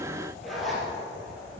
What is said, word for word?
(no speech)